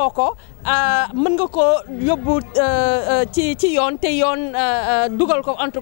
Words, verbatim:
ko mën nga ko yóbbu ci ci yoon te yoon dugal ko entre